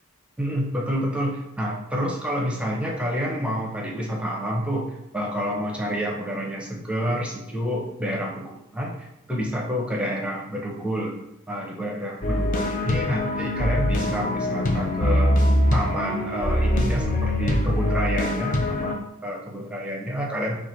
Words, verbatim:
Mhm, betul betul. Nah, terus kalau misalnya kalian mau tadi wisata alam tuh, eee, kalau mau cari yang udaranya segar, sejuk, daerah pegunungan, itu bisa tuh ke daerah Bedugul. Eee, di daerah Bedugul ini nanti kalian bisa wisata ke taman, eee, ininya seperti kebun rayanya, taman, eee, kebun rayanya kalian